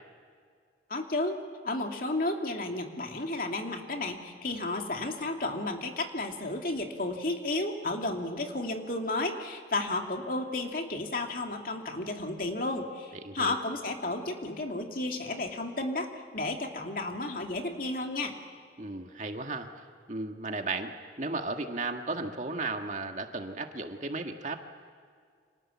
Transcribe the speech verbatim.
Có chứ, ở một số nước như là Nhật Bản hay là Đan Mạch đó bạn, thì họ giảm xáo trộn bằng cái cách là giữ cái dịch vụ thiết yếu ở gần những cái khu dân cư mới, và họ cũng ưu tiên phát triển giao thông ở công cộng cho thuận tiện luôn. Tiện thiệt. Họ cũng sẽ tổ chức những cái buổi chia sẻ về thông tin đó, để cho cộng đồng á, họ dễ thích nghi hơn nha. Ừm, hay quá ha. Ừm, mà này bạn, nếu mà ở Việt Nam có thành phố nào mà đã từng áp dụng cái mấy biện pháp